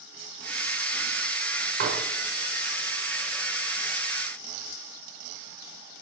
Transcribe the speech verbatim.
(no speech)